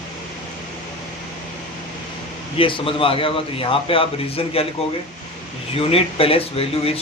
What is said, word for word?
ये समझ में आ गया होगा। तो यहाँ पे आप रीज़न क्या लिखोगे, यूनिट पैलेस वैल्यू इज